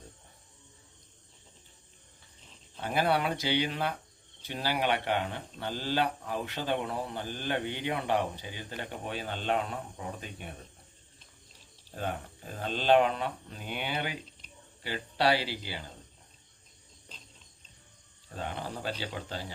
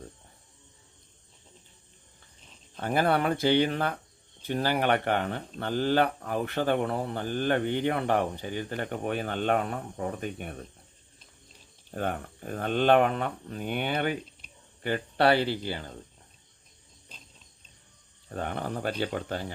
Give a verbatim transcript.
അങ്ങനെ നമ്മൾ ചെയ്യുന്ന ചിഹ്നങ്ങളൊക്കെയാണ് നല്ല ഔഷധ ഗുണവും നല്ല വീര്യം ഉണ്ടാവും, ശരീരത്തിലൊക്കെ പോയി നല്ലവണ്ണം പ്രവർത്തിക്കുന്നത്. ഇതാണ് ഇത് നല്ലവണ്ണം നീറി കെട്ടായിരിക്കുകയാണിത്. ഇതാണ് ഒന്ന് പരിചയപ്പെടുത്താൻ